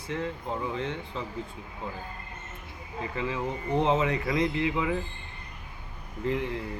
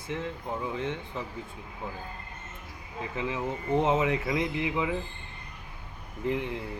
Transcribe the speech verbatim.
সে বড় হয়ে সব কিছু করে এখানে ও ও আবার এখানেই বিয়ে করে